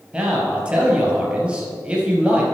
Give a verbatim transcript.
Now, I'll tell you, Hawkins, if you like,